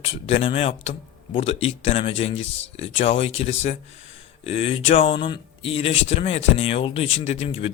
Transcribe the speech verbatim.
deneme yaptım. Burada ilk deneme Cengiz Cao ikilisi. Cao'nun iyileştirme yeteneği olduğu için dediğim gibi